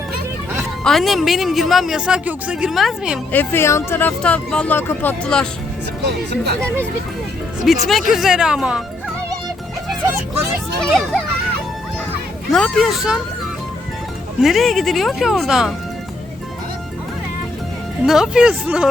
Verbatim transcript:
Annem benim girmem yasak, yoksa girmez miyim? Efe yan tarafta vallahi kapattılar. Zıpla oğlum, zıpla. Bitmek üzere ama. Hayır. Zıpla zıpla. Ne yapıyorsun? Nereye gidiliyor ki oradan? Ne yapıyorsun orada?